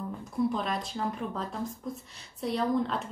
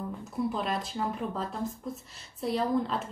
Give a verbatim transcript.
cumpărat și l-am probat, am spus să iau un